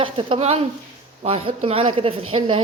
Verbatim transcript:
تحت طبعا، وهنحطه معانا كده في الحله.